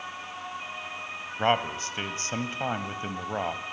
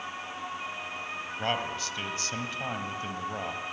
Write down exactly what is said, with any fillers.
Robbers stayed some time within the rock